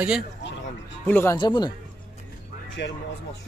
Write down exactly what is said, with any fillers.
Aka? Puli qancha buni? uch yarim ozmoq.